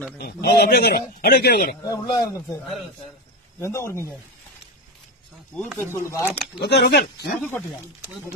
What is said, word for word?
உள்ள இருக்கு சார். எந்த ஊருங்க? ஊர் பேர் சொல்லுப்பா. புதுக்கோட்டையா?